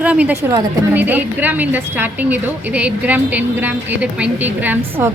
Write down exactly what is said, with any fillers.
Gram ಇಂದ ಶುರು ಆಗುತ್ತೆ ಮೇಡಮ್. ಇದು ಏಟ್ ಗ್ರಾಮ್ ಇಂದ ಸ್ಟಾರ್ಟಿಂಗ್. ಇದು ಇದು ಏಟ್ ಗ್ರಾಮ್, ಟೆನ್ ಗ್ರಾಮ್, ಇದು ಟ್ವೆಂಟಿ ಗ್ರಾಮ್ಸ್,